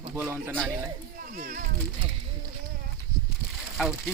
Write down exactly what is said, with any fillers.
बोलावून तर नानीला